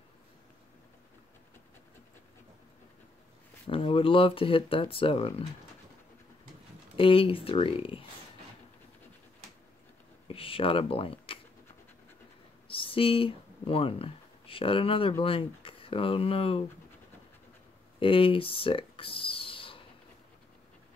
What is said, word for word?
And I would love to hit that seven. A three. Shot a blank. C one. Shot another blank. Oh no. A six.